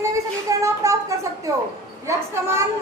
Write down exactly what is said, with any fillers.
समीकरण आप प्राप्त कर सकते हो। x समान